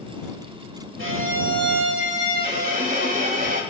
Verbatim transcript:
(no speech)